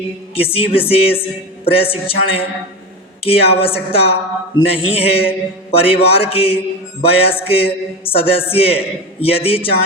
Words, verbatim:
किसी विशेष प्रशिक्षण की आवश्यकता नहीं है। परिवार के वयस्क सदस्य यदि चाहें